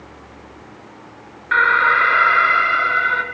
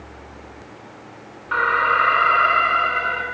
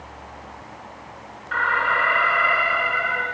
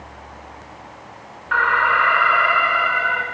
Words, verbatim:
(no speech)